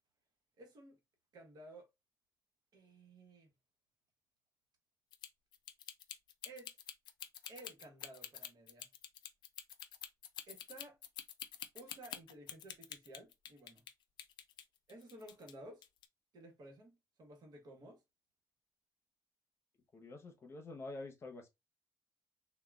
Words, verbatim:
Es un candado. Eh, es el candado para media. Está. Usa inteligencia artificial. Y bueno. Esos son los candados. ¿Qué les parecen? Son bastante cómodos. Curiosos, curiosos. No había visto algo así.